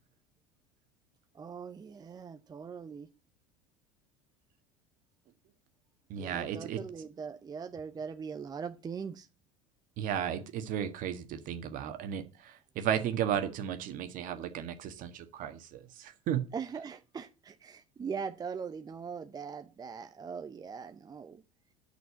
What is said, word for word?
Oh yeah, totally. Yeah, Yeah, it's it's totally. The yeah, there gotta be a lot of things. yeah, it's it's very crazy to think about, and it if I think about it too much, it makes me have like an existential crisis. Yeah, totally. No, that that. Oh yeah, no.